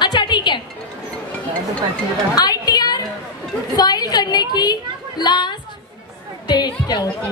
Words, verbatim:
अच्छा ठीक है, आई टी आर फाइल करने की लास्ट डेट क्या होती है?